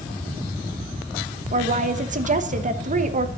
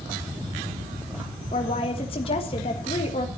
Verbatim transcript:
Or why is it suggested that three or